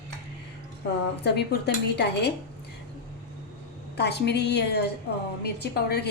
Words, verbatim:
चवीपुरतं मीठ आहे, काश्मीरी मिरची पावडर